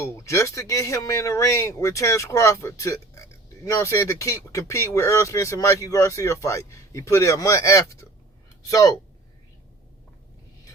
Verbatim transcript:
just to get him in the ring with Terence Crawford to, you know what I'm saying, to keep compete with Errol Spence and Mikey Garcia fight. He put it a month after. So,